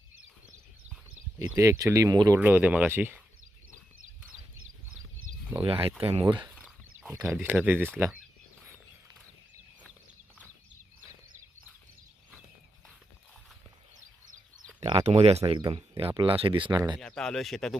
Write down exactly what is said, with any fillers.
इथे ॲक्च्युली मोर ओरडले होते मगाशी. बघूया आहेत काय मोर. एखादा दिसला तरी दिसला. त्या आतमध्ये असणार एकदम, ते आपल्याला असे दिसणार नाही. आता आलोय शेतातून